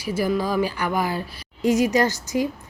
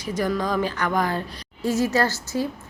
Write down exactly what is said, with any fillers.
সেজন্য আমি আবার ইজিতে আসছি।